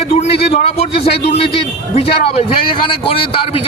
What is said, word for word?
দুর্নীতি ধরা পড়ছে সেই দুর্নীতির বিচার হবে, যে যেখানে করে তার বিচার